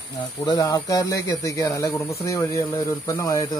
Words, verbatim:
കൂടുതൽ ആൾക്കാരിലേക്ക് എത്തിക്കാൻ, അല്ലെങ്കിൽ കുടുംബശ്രീ വഴിയുള്ള ഒരു ഉൽപ്പന്നമായിട്ട്